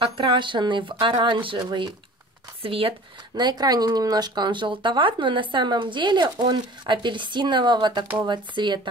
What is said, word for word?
окрашенный в оранжевый цвет. На экране немножко он желтоват, но на самом деле он апельсинового такого цвета.